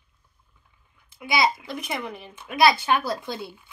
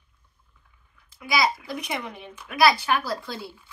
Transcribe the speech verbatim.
I got, let me try one again. I got chocolate pudding.